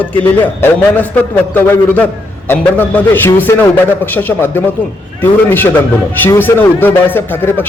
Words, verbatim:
केलेल्या अवमानास्पद वक्तव्याविरोधात अंबरनाथमध्ये शिवसेना उभाटा पक्षाच्या माध्यमातून तीव्र निषेध आंदोलन. शिवसेना उद्धव बाळासाहेब ठाकरे पक्ष